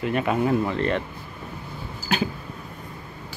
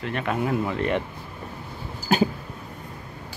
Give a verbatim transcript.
Tentunya kangen mau lihat